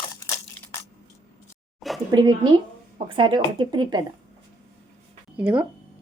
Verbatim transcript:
ఇప్పుడు వీటిని ఒకసారి ఒక తిప్పి తిప్పేద్దాం. ఇదిగో